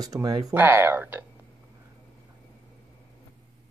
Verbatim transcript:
to my iPhone. Paired.